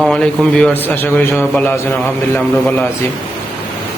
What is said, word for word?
আসসালামু আলাইকুম ভিউয়ার্স, আশা করি সবাই ভালো আছেন। আলহামদুলিল্লাহ আমরা ভালো আছি।